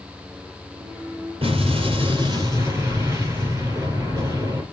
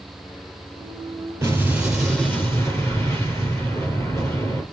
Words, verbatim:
(no speech)